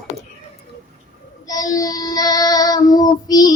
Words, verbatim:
في